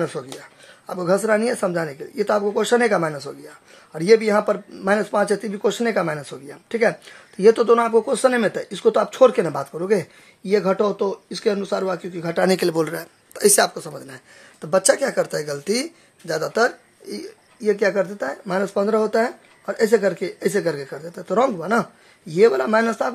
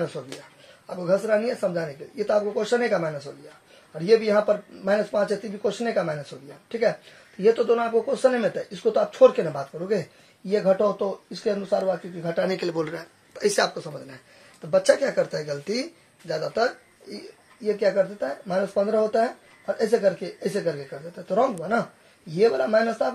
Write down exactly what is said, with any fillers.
Minus हो गया। आपको घसरानी है समझाने के लिए, ये तो आपको क्वेश्चन का माइनस हो गया, और ये भी यहाँ पर माइनस पांच है तो भी क्वेश्चन का माइनस हो गया। ठीक है, तो ये तो दोनों आपको क्वेश्चन में था, इसको तो आप छोड़ के ना बात करोगे, ये घटाओ तो इसके अनुसार हुआ क्योंकि घटाने के लिए बोल रहा है, तो ऐसे आपको समझना है। तो बच्चा क्या करता है गलती ज्यादातर, ये क्या कर देता है माइनस पंद्रह होता है और ऐसे करके ऐसे करके कर देता है, तो रॉन्ग हुआ ना। ये वाला माइनस